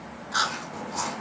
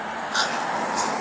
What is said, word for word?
(no speech)